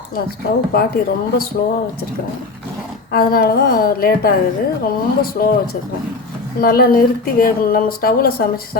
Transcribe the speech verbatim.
நான் ஸ்டவ் பாட்டி ரொம்ப ஸ்லோவாக வச்சுருக்கிறேன், அதனால தான் லேட் ஆகுது. ரொம்ப ஸ்லோவாக வச்சுருக்கிறேன். நல்லா நிறுத்தி வேகணும். நம்ம ஸ்டவ்வில் சமைச்சு